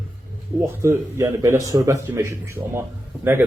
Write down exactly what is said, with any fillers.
O vaxtı yəni belə söhbət kimi eşitmişdim, amma nə qədər